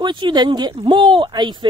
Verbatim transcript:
but you then get more aphid.